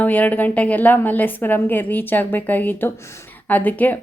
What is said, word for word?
ನಾವು ಎರಡು ಗಂಟೆಗೆಲ್ಲ ಮಲ್ಲೇಶ್ವರಂಗೆ ರೀಚ್ ಆಗಬೇಕಾಗಿತ್ತು. ಅದಕ್ಕೆ